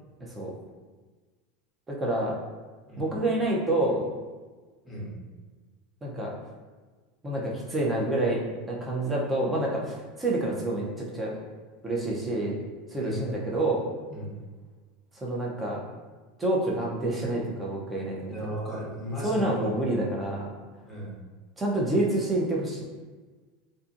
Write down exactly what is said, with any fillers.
そう。だから、うん。僕がいないと、なんか、もうなんかきついなぐらいな感じだと、まあなんか、ついてからすごいめちゃくちゃ嬉しいし、そういうのしいんだけど、そのなんか、情緒が安定してないとか僕がいないとみいや、たいな。わかる。マそういうのはジでわかる。もう無理だから、うん。ちゃんと自立していってほしい。